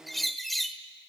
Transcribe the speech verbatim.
(no speech)